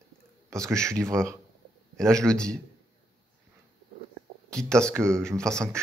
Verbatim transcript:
Parce que je suis livreur. Et là, je le dis. Quitte à ce que je me fasse un cul.